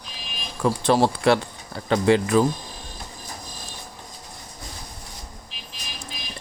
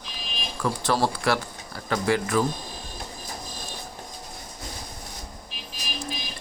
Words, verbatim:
খুব চমৎকার একটা বেডরুম।